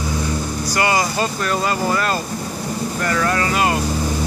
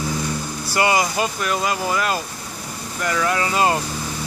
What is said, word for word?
So hopefully it'll level it out better. I don't know.